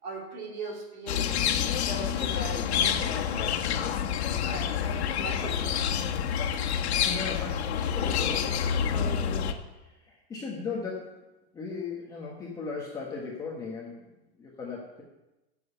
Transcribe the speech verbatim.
our previous P M You should know that we, you know, people are started recording and you cannot